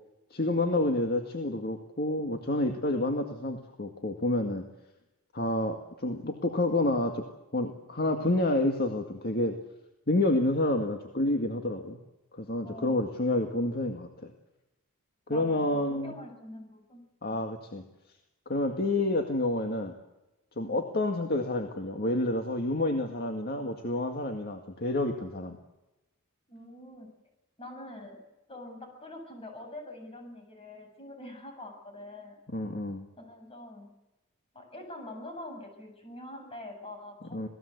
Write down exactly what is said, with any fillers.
지금 만나고 있는 여자친구도 그렇고, 뭐 전에 이때까지 만났던 사람도 그렇고, 보면은 다 좀 똑똑하거나 좀 뭐 하나 분야에 있어서 좀 되게 능력 있는 사람이랑 좀 끌리긴 하더라고. 그래서 나는 좀 그런 걸 어, 중요하게 보는 편인 것 같아. 나는 그렇게 그러면, 말해주면 누군? 아, 그치. 그러면 B 같은 경우에는 좀 어떤 성격의 사람이 끌려? 뭐 예를 들어서 유머 있는 사람이나 뭐 조용한 사람이나 좀 배려 깊은 사람. 음, 나는 좀 딱 뚜렷한데 어제도 이런 얘기를 친구들이랑 하고 왔거든. 음, 음, 저는 좀 아, 일단 남자다운 게 제일 중요한데 막 겉, 음.